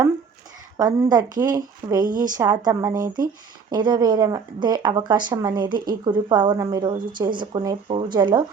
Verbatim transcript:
వందకి వెయ్యి శాతం అనేది నెరవేరే అవకాశం అనేది ఈ గురు పౌర్ణమి రోజు చేసుకునే పూజలో